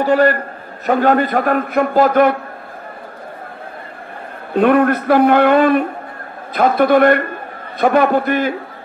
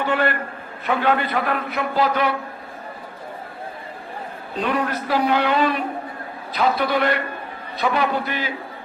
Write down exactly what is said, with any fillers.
দলের সংগ্রামী সাধারণ সম্পাদক নুরুল ইসলাম নয়ন, ছাত্র দলের সভাপতি